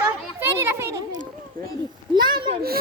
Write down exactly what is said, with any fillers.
Feri la Feri.